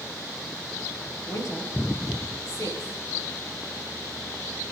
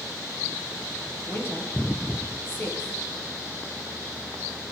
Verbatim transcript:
winter, six.